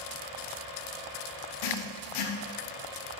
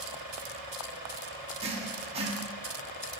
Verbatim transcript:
(no speech)